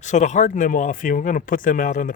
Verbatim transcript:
So to harden them off, you're going to put them out on the